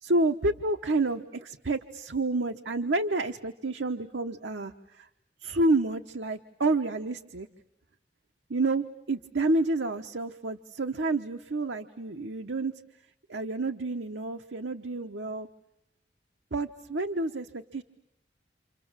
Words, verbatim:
So people kind of expect so much, and when that expectation becomes uh too much, like unrealistic, you know, it damages our self-worth. Sometimes you feel like you you don't uh, you're not doing enough, you're not doing well. But when those expectations